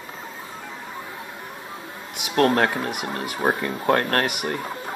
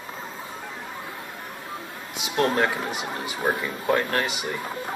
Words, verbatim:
The spool mechanism is working quite nicely.